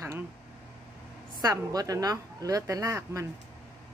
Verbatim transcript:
ถังซ้ำเบิดแล้วเนาะเหลือแต่รากมัน